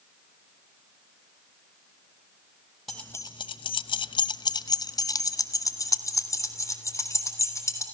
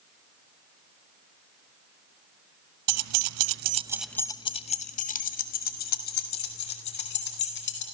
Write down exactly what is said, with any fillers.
(no speech)